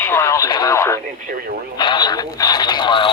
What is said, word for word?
miles an hour. Interior room. Faster. sixty miles.